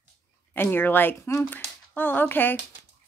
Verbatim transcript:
And you're like, hmm, well, okay,